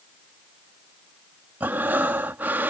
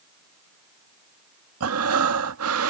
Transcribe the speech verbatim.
(no speech)